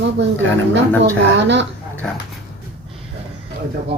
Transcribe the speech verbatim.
มาเบิ่งดวงน้ำพ่อหมอเนาะครับ